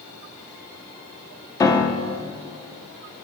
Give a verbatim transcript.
(no speech)